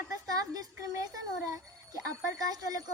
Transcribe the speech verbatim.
पे साफ डिस्क्रिमिनेशन हो रहा है कि अपर कास्ट वाले को